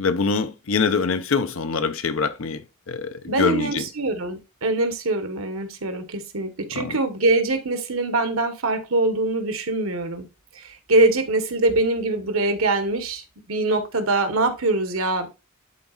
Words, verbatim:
Ve bunu yine de önemsiyor musun onlara bir şey bırakmayı, eee, Ben görmeyeceğin? önemsiyorum, önemsiyorum, önemsiyorum kesinlikle. Çünkü Anladım. o gelecek neslin benden farklı olduğunu düşünmüyorum. Gelecek nesil de benim gibi buraya gelmiş, bir noktada "Ne yapıyoruz ya?"